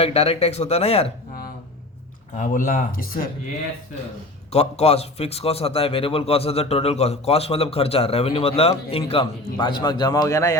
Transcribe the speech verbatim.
Direct tax होता है ना यार। हाँ बोलना। यस कॉस्ट फिक्स कॉस्ट आता है, वेरिएबल कॉस्ट आता है, टोटल कॉस्ट। कॉस्ट मतलब खर्चा, रेवेन्यू मतलब इनकम। पांच मार्क जमा हो गया ना यार।